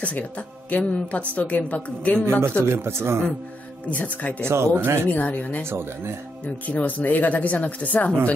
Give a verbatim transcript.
ヶ崎だった原発と原爆原爆と原発、うんうん、にさつ書いて大きな意味があるよね。そうだよね。でも昨日はその映画だけじゃなくてさ、本当に